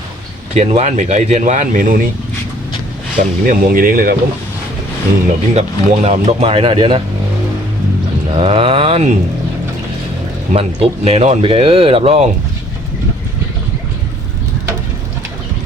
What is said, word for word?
เทียนว่านไม่ไกลเทียนว่านเมนูนี้ทำเนี่ยม่วงกินเองเลยครับผมอืมเรากินกับม่วงน้ำดอกไม้นะเดี๋ยวนะนั่นมันตุ๊บแน่นอนไปไกลเออรับรอง